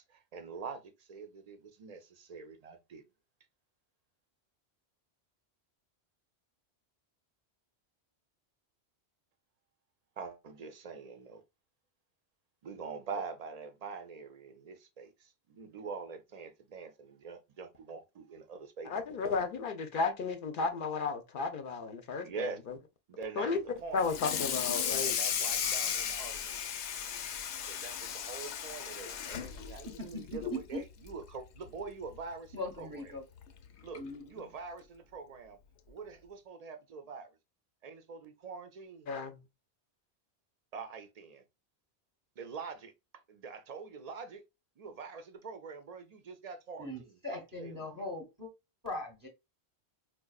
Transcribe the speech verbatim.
And logic said that it was necessary, and I didn't. I'm just saying, though, we're going to abide by that binary in this space. You can do all that fancy dancing and jump, jump you want to in other spaces. I just realized you like distracted me from talking about what I was talking about in the first place. Yeah. Bro. That, what do you think I was talking about? Like, that's why I'm down in the argument. Because that was the whole point of it. Dealing with that, you a, the boy, you a virus in the program. Look, you a virus in the program. What what's supposed to happen to a virus? Ain't it supposed to be quarantined? Yeah. All right, then. The logic. I told you, logic. You a virus in the program, bro. You just got quarantined. Infecting the whole project.